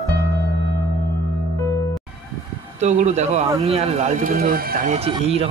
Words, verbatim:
তো গুরু দেখো আমি আর লালটু কিন্তু দাঁড়িয়েছি এইরকম